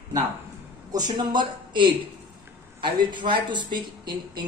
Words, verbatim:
Now, question number eight. I will try to speak in English.